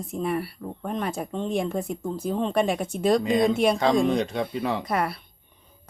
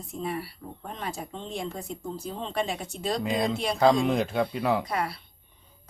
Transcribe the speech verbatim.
สินะลูกวันมาจากโรงเรียนเพื่อสิตุ่มสิห่มกันได้ก็สิเด้อเดินเที่ยงคืนมืดครับพี่น้องค่ะ